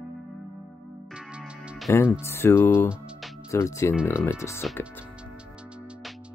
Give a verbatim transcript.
and two thirteen millimeter socket.